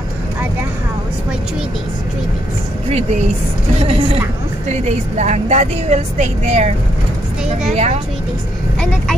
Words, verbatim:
at the house for three days. Three days. Three days. Three days lang. Three days lang. Daddy will stay there. Stay there yeah? for three days. And then I